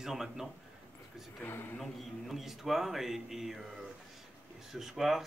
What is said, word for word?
dix ans maintenant, parce que c'est une longue, une longue histoire, et, et, euh, et ce soir,